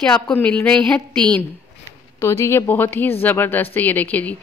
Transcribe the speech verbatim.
के आपको मिल रहे हैं तीन। तो जी ये बहुत ही ज़बरदस्त है, ये देखिए जी